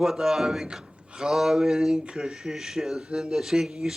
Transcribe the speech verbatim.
Fuat abi kahvenin köşesinde sekiz